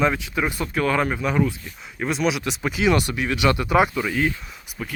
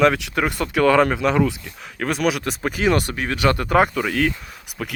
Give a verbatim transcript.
навіть чотириста кілограмів нагрузки. І ви зможете спокійно собі віджати трактор і спокійно